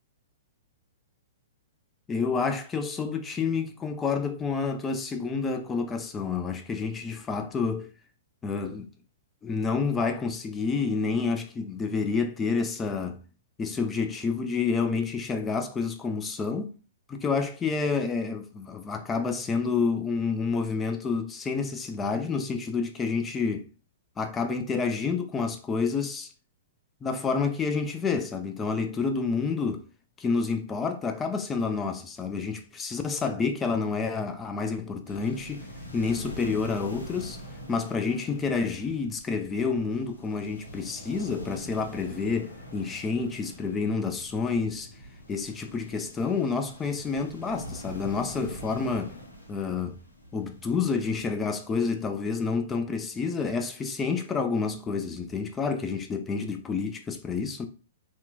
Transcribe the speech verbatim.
Eu acho que eu sou do time que concorda com a tua segunda colocação. Eu acho que a gente, de fato, não vai conseguir e nem acho que deveria ter essa, esse objetivo de realmente enxergar as coisas como são, porque eu acho que é, é- acaba sendo um, um movimento sem necessidade, no sentido de que a gente acaba interagindo com as coisas da forma que a gente vê, sabe? Então a leitura do mundo que nos importa acaba sendo a nossa, sabe? A gente precisa saber que ela não é a, a mais importante e nem superior a outras, mas para a gente interagir e descrever o mundo como a gente precisa, para, sei lá, prever enchentes, prever inundações, esse tipo de questão, o nosso conhecimento basta, sabe? A nossa forma ah, obtusa de enxergar as coisas e talvez não tão precisa é suficiente para algumas coisas, entende? Claro que a gente depende de políticas para isso,